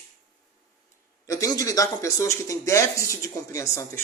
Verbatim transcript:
Eu tenho de lidar com pessoas que têm déficit de compreensão textual.